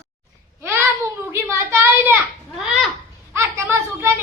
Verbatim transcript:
એ મુ મુગી માતા આવી લે. હા આ તમારા છોકરાને